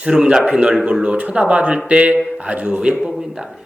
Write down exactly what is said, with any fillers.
주름 잡힌 얼굴로 쳐다봐 줄 때 아주 예뻐 보인다.